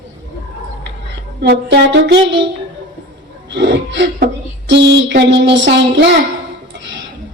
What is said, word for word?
मग त्या तू गेली. ती कणीने सांगितलं